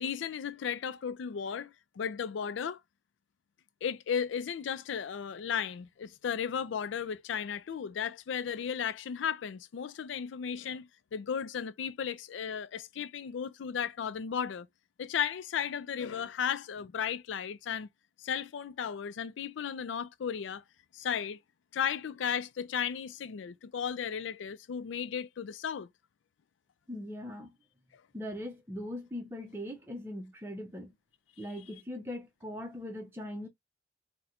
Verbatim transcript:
Reason is a threat of total war, but the border, it i- isn't just a, uh line, it's the river border with China too. That's where the real action happens. Most of the information, the goods and the people ex- uh, escaping go through that northern border. The Chinese side of the river has uh, bright lights and cell phone towers, and people on the North Korea side try to catch the Chinese signal to call their relatives who made it to the south. Yeah. The risk those people take is incredible. Like if you get caught with a Chinese